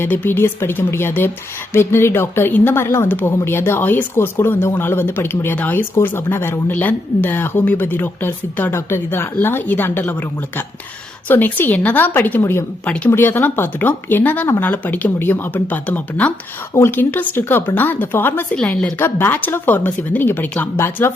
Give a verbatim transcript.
BDS படிக்க முடியாது, veterinary doctor இந்த மாதிரிலாம் வந்து போக முடியாது. ஆயுஷ் கோர்ஸ் கூட வந்து உங்களால வந்து படிக்க முடியாது. ஆயுஷ் கோர்ஸ் அப்படின்னா வேற ஒன்றும் இல்லை, இந்த ஹோமியோபதி டாக்டர், சித்தா டாக்டர் இதெல்லாம் இது அண்டர்ல வரும் உங்களுக்கு. ஸோ நெக்ஸ்ட் என்னதான் படிக்க முடியும், படிக்க முடியாதெல்லாம் பார்த்துட்டோம். என்னதான் நம்மளால படிக்க முடியும் அப்படின்னு பார்த்தோம் அப்படின்னா, உங்களுக்கு இன்ட்ரெஸ்ட் இருக்கு அப்படின்னா இந்த ஃபார்மசி லைன்ல இருக்க பேச்சுலர் ஃபார்மசி வந்து நீங்க படிக்கலாம். பேச்சுலர்